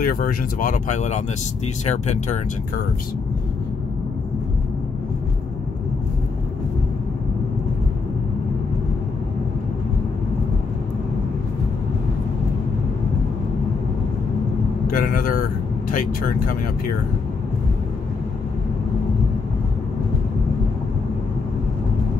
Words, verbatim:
earlier versions of autopilot on this these hairpin turns and curves. Got another tight turn coming up here.